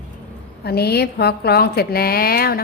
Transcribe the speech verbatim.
อันนี้พอกรองเสร็จแล้วนะ